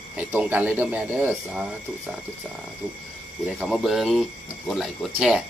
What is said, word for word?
ให้ตรงกันเลยเด้อแม่เด้อสาธุสาธุสาธุผู้ใดเข้ามาเบิ่งกดไลค์กดแชร์